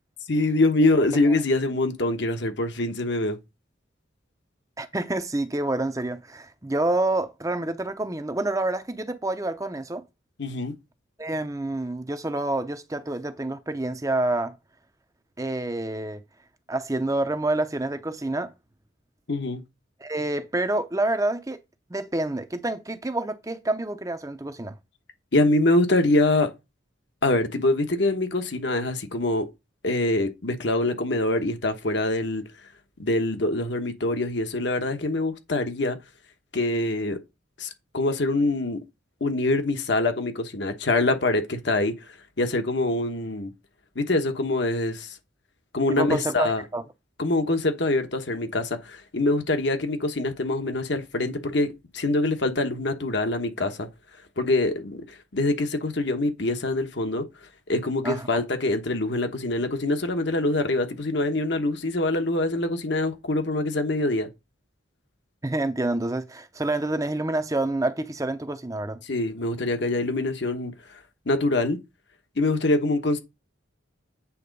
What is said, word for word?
Sí, Dios mío, en serio que sí, hace un montón quiero hacer, por fin se me veo. Sí, qué bueno, en serio. Yo realmente te recomiendo. Bueno, la verdad es que yo te puedo ayudar con eso. Ujú. Em, yo solo, yo ya, tu- ya tengo experiencia eh, haciendo remodelaciones de cocina, Ujú. eh, pero la verdad es que depende. ¿Qué, tan, qué, qué, vos, lo, qué cambios vos querés hacer en tu cocina? Y a mí me gustaría, a ver, tipo, viste que mi cocina es así como eh, mezclado en el comedor y está fuera del, del, do- los dormitorios y eso, y la verdad es que me gustaría que, s- como hacer un, unir mi sala con mi cocina, echar la pared que está ahí y hacer como un, viste, eso como es, como una Tipo concepto mesa, abierto. como un concepto abierto a hacer mi casa, y me gustaría que mi cocina esté más o menos hacia el frente porque siento que le falta luz natural a mi casa. Porque desde que se construyó mi pieza en el fondo, es como que Ajá. falta que entre luz en la cocina. En la cocina solamente la luz de arriba, tipo si no hay ni una luz, si se va la luz a veces en la cocina es oscuro por más que sea mediodía. Entiendo, entonces solamente tenés iluminación artificial en tu cocina, ¿verdad? Sí, me gustaría que haya iluminación natural y me gustaría como un, cons-